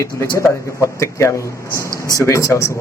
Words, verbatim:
তুলেছে তাদেরকে প্রত্যেককে আমি শুভেচ্ছা ও শুভ